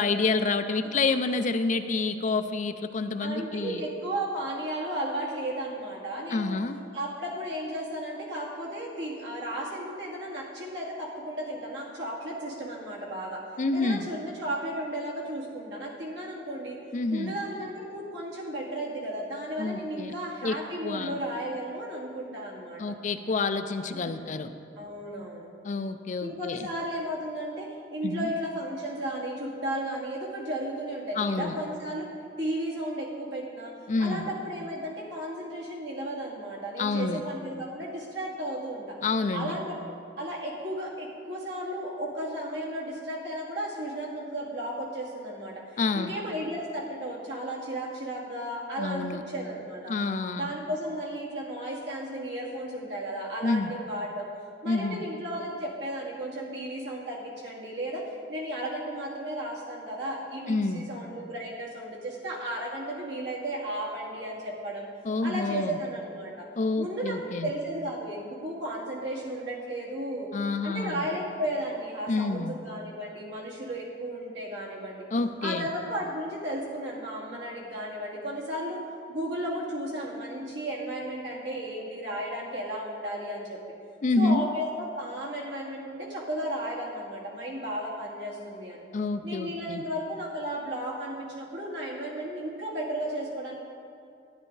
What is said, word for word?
ఐడియాలు రావటం ఇట్లా ఏమన్నా జరిగినాయా? టీ, కాఫీ ఇట్లా అంటే కొంతమందికి ఎక్కువ పానీయాలు అలవాటు లేదనమాట. నేను ఆహా! అప్పుడప్పుడు ఏం చేస్తానంటే కాకపోతే తి ఆహ్, రాసిందుంటే ఏదైనా నచ్చిందయితే తప్పకుండా తింటా. నాకు చాక్లెట్స్ ఇష్టమనమాట బాగా. హుహు. ఏదైనా చిన్న చాక్లెట్ ఉండేలాగా చూసుకుంటా. నాకు తిన్నాననుకోండి హుహు. ఉన్నదానికంటే మూడ్ కొంచెం బెటర్ అయిద్ది గదా! దానివల్ల నేను ఓకే. ఇంకా హ్యాపీ ఎక్కువ మూడ్‌లో రాయగలను అని అనుకుంటాననమాట. ఓకే. ఎక్కువ ఆలోచించగలుగుతారు. అవునవును. ఓకే. ఓకే. ఇంకొన్ని సార్లేమవుతుందంటే, ఇంట్లో హుహు. ఇట్లా ఫంక్షన్స్ గాని, చుట్టాలు గాని, ఏదో ఒకటి జరుగుతూనే ఉంటాయి. లేదా అవును. కొన్నిసార్లు టీవీ సౌండ్ ఎక్కువ పెట్టినా, హ్మ్. అలాంటప్పుడు ఏమైద్దంటే కాన్సంట్రేషన్ నిలవదనమాట. నేను చేసే అవును. పని మీద కాకుండా డిస్ట్రాక్ట్ అవుతూ ఉంటా. అవునండి. అలాంటప్పుడు అలా ఎక్కువగా ఎక్కువ సార్లు ఒక సమయంలో డిస్ట్రాక్ట్ అయినా కూడా ఆ సృజనాత్మకత బ్లాక్ వచ్చేస్తుందనమాట. ఆ! ఇంకేం ఐడియాస్ తట్టటం. చాలా చిరాకు చిరాకుగా అలా అవును. అనిపిచ్చేదనమాట. ఆ! దానికోసం మళ్ళీ ఇట్లా నాయిస్ క్యాన్సెలింగ్ ఇయర్ ఫోన్స్ ఉంటాయి గదా! హ్మ్. అలాంటివి వాడడం. మరియు హుహు. నేను ఇంట్లో వాళ్ళకి చెప్పేదాన్ని కొంచెం టీవీ సౌండ్ తగ్గించండి. లేదా నేను ఈ అరగంట మాత్రమే రాస్తాను కదా! ఈ హ్మ్. Mixie sound, grinder sound just ఆ అరగంటకి వీలైతే ఆపండి అని చెప్పడం. అలా ఓహో! చేసేదాన్ననమాట. ముందు ఓకే. నాకు ఓకే. తెలిసేది గాదు. ఎందుకు కాన్సంట్రేషన్ ఉండట్లేదు. ఆహా! అంటే రాయలేకపోయేదాన్ని. ఆ హ్మ్. సౌండ్స్‌కి గానివ్వండి, మనుషులు ఎక్కువుంటే గానివ్వండి. ఆ ఓకే. తర్వాత వాటి గురించి తెలుసుకున్నాను. మా అమ్మనడిగి గానివ్వండి. కొన్నిసార్లు గూగుల్‌లో గూడా చూసాను. మంచి ఎన్వైర్న్‌మెంట్ అంటే ఏంటి? రాయడానికి ఎలా ఉండాలి? అని చెప్పి. సో, హుహు. ఆబ్వియస్‌గా కామ్ ఎన్వైర్న్‌మెంట్ ఉంటే చక్కగా రాయగలమనమాట. మైండ్ బాగా పనిజేస్తుంది అని. ఓకే. నేను ఓకే. వీలైనంత వరకు నాకలా బ్లాక్ అనిపించినప్పుడు నా ఎన్వైర్న్‌మెంట్‌ని ఇంకా బెటర్‌గా చేసుకోవడానికి